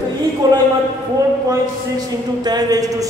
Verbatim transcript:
E. coli mat four point six into ten raised to